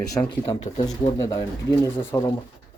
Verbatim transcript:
Mieszanki tamte też głodne, dałem gliny ze solą.